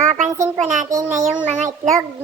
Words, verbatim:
Mapapansin po natin na yung mga itlog